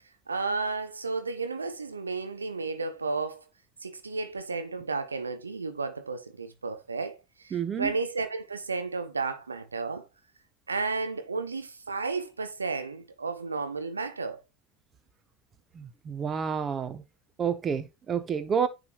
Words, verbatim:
Uh, so the universe is mainly made up of sixty-eight percent of dark energy. You got the percentage perfect. Mm-hmm. twenty-seven percent of dark matter and only five percent of normal matter. Wow. Okay. Okay. Go on.